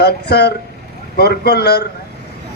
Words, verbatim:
தச்சர், பொற்கொல்லர்,